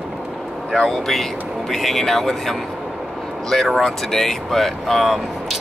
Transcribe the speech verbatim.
yeah, we'll be we'll be hanging out with him later on today. But um,